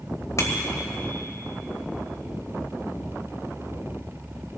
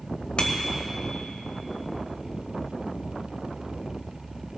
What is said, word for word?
(no speech)